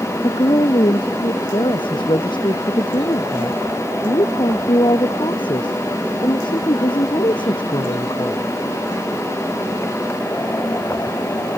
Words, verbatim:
The girl in the pink dress is registered for the green card. We've gone through all the classes, and the city doesn't have such growing cold.